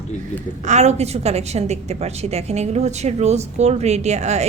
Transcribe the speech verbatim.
আরও কিছু কালেকশন দেখতে পাচ্ছি, দেখেন এগুলো হচ্ছে রোজ গোল্ড রেডিয়া